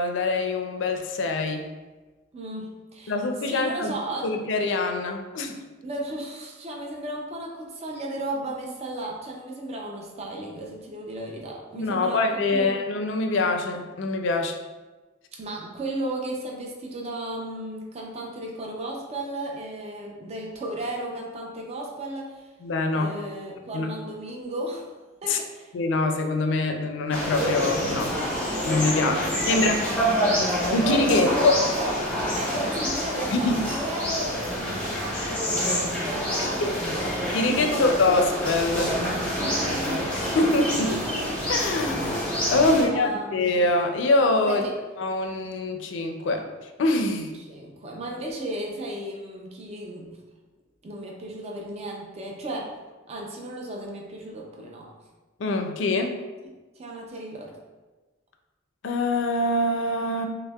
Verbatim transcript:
Darei un bel sei. Mm. La Sì, non lo sufficienza so. perché Rihanna. Beh, cioè, mi sembra un po' una cozzaglia di roba messa là, cioè non mi sembrava uno styling, se ti devo dire la verità, mi No, sembrava poi più... eh, non, non mi piace, non mi piace. Ma quello che si è vestito da mm, cantante del coro gospel, eh, del torero cantante gospel, Beh, no. eh, Juan No. Domingo, Sì, no, secondo me non è proprio, no, non mi piace. Sembra un chirichetto. Chirichetto gospel. Oh mio ma Dio, io vedi, dico un cinque. un cinque. Ma invece, sai, mm, chi non mi è piaciuta per niente, cioè, anzi, non lo so se mi è piaciuto oppure no. Mm, chi? Tiana Taylor. Eh,